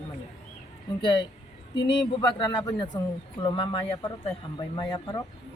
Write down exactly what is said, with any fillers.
Hingga ini bupak rana penyetseng kulo mama ya paro teh hamba maya paro